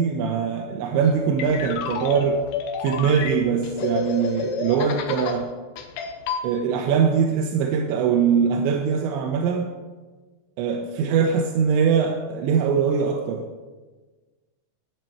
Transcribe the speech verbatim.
ما الأحلام دي كلّها كانت تعتبر في دماغي، بس يعني اللي هو أنت آآ الأحلام دي تحس إنّك أنت أو الأهداف دي مثلًا عامةً آآ في حاجات حاسس إن هي ليها أولوية أكتر.